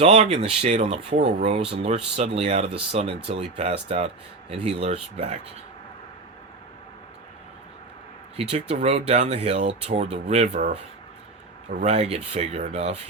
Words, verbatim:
dog in the shade on the portal rose and lurched suddenly out of the sun until he passed out, and he lurched back. He took the road down the hill toward the river, a ragged figure enough.